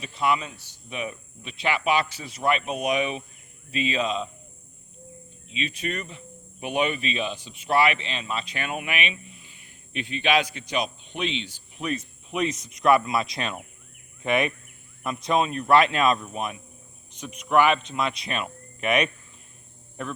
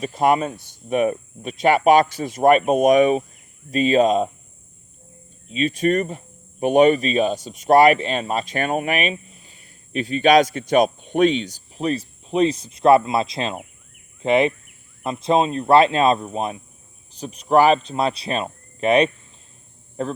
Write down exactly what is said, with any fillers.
the comments, the the chat boxes right below the uh, YouTube, below the uh, subscribe and my channel name. If you guys could tell, please, please, please subscribe to my channel. Okay? I'm telling you right now, everyone, subscribe to my channel. Okay?